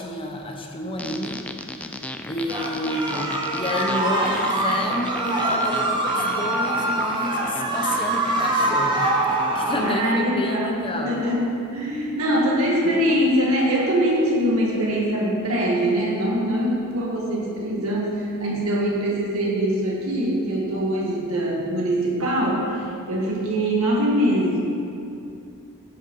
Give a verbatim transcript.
acho que um aninho. E, e aí no outro inverno os dois irmãos passeando com o cachorro, que também foi bem legal. Não, toda a experiência, né? Eu também tive uma experiência breve, né? Não, não com você de três anos, antes de eu vir para esse serviço aqui, que eu estou hoje da municipal, eu fiquei nove meses.